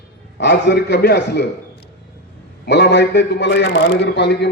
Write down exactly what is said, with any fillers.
आज जरी कमी असलं, मला माहित नाही तुम्हाला या महानगरपालिके